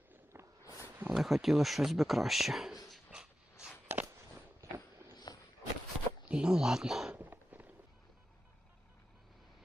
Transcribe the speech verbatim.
Але хотілося щось би краще. Ну ладно.